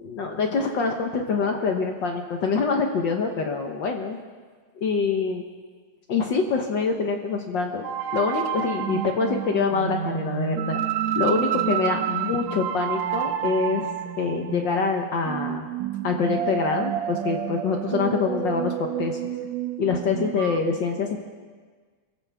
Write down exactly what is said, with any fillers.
No, de hecho conozco muchas personas que les viene pánico. También se me hace curioso, pero bueno. Y, y sí, pues me he ido teniendo que acostumbrando. Lo único, sí, y te puedo decir que yo he amado la carrera, de verdad. Lo único que me da mucho pánico es eh, llegar a, a, al proyecto de grado, pues que pues nosotros solamente podemos graduarnos por tesis. Y las tesis de, de ciencias